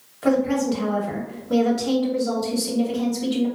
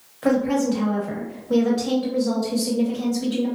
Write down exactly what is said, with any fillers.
For the present, however, we have obtained a result whose significance we do not